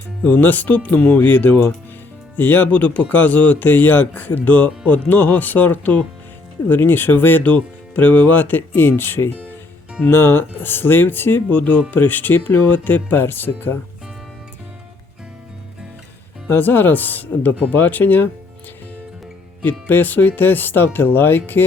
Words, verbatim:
В наступному відео я буду показувати, як до одного сорту, верніше виду, прививати інший. На сливці буду прищіплювати персика. А зараз до побачення. Підписуйтесь, ставте лайки.